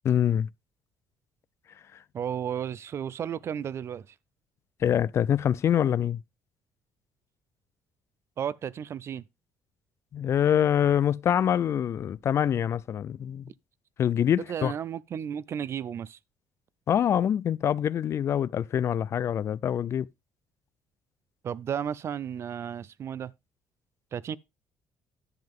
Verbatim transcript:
امم هو يوصل له كام ده دلوقتي؟ إيه، تلاتين خمسين ولا مين؟ اه تلاتين خمسين. آه، مستعمل تمانية مثلا. في الجديد كده حلو. انا ممكن ممكن اجيبه مثلا. اه ممكن تأبجريد ليه، يزود ألفين ولا حاجة ولا تلاتة وتجيب. طب ده مثلا آه، اسمه إيه ده، تلاتين